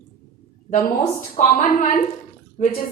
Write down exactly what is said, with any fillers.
The most common one, which is